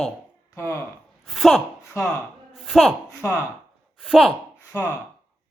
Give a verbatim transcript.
Fa. Fa. Fa. Fa. Fa. Fa. Fa.